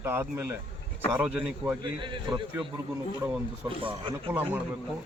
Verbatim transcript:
ಆದಮೇಲೆ ಸಾರ್ವಜನಿಕವಾಗಿ ಪ್ರತಿಯೊಬ್ಬರಿಗೂ ಕೂಡ ಒಂದು ಸ್ವಲ್ಪ ಅನುಕೂಲ ಮಾಡಬೇಕು.